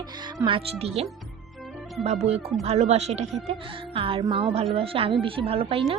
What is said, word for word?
মাছ দিয়ে। বাবু খুব ভালোবাসে এটা খেতে আর মাও ভালোবাসে, আমি বেশি ভালো পাই না,